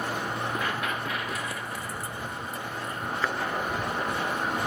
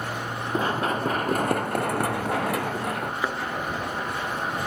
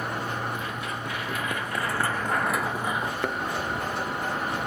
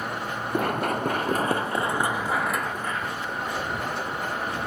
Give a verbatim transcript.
(no speech)